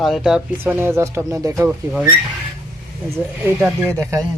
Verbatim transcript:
আর এটা পিছনে জাস্ট আপনাদের দেখাবো কিভাবে, এই যে এইটা দিয়ে দেখাই।